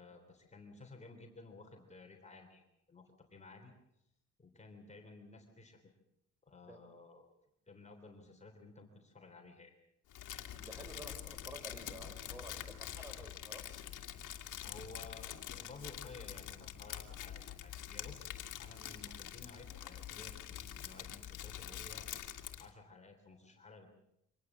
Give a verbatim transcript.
بس كان مسلسل جامد جدا وواخد ريت عالي، كان واخد تقييم عالي، وكان تقريبا ناس كتير شافته. آه كان من افضل المسلسلات اللي انت ممكن تتفرج عليها يعني. ده حلو، ده انا ممكن اتفرج عليه، ده ادور عليه. ده كام حلقه طيب تعرف؟ هو برضه قصير يعني، مثلا حوالي عشر حلقات أو حاجه. هي بص، انا من محبين نوعيه الحلقات اللي هي نوعيه المسلسلات اللي هي عشر حلقات خمستاشر حلقه